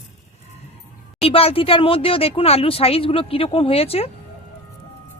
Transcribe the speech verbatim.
এই বালতিটার মধ্যেও দেখুন আলুর সাইজগুলো কীরকম হয়েছে।